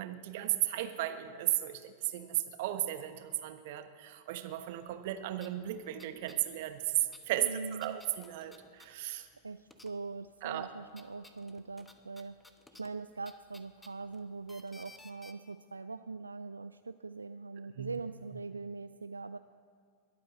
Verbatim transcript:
man die ganze Zeit bei ihm ist so. Ich denke deswegen, das wird auch sehr, sehr interessant werden, euch noch mal von 'nem komplett anderen Blickwinkel kennenzulernen, dieses feste Zusammenziehen halt. Echt so, das habe ich Ja. manchmal auch schon gedacht, weil ich meine, es gab zwar so Phasen, wo wir dann auch mal uns so zwei Wochen lang so am Stück gesehen haben. Wir sehen Mhm. uns dann regelmäßiger, aber